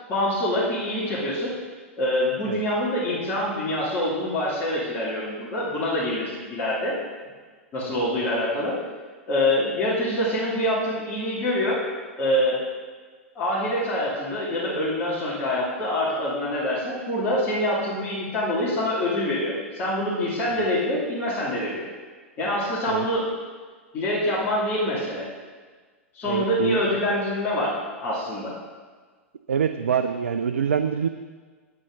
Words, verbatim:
bağımsız olarak bir iyilik yapıyorsun. Ee, bu dünyanın da imtihan dünyası olduğunu varsayarak ilerliyorum burada. Buna da geliriz ileride. Nasıl olduğuyla alakalı. Ee, yaratıcı da senin bu yaptığın iyiliği görüyor. Ee, ahiret hayatında ya da ölümden sonraki hayatta artık adına ne dersen burada senin yaptığın bu iyilikten dolayı sana ödül veriyor. Sen bunu bilsen de veriyor, bilmesen de veriyor. Yani aslında sen bunu bilerek yapman değil mesele. Sonunda bir ödüllendirilme var aslında. Evet var, yani ödüllendirilip